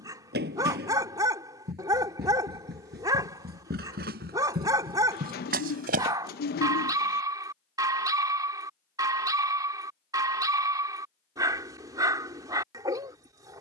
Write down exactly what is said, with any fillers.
(no speech)